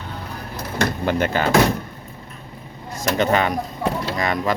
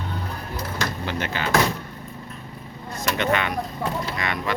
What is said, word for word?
บรรยากาศสังฆทานงานวัด